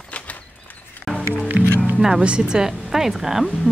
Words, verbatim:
Nou, we zitten bij het raam.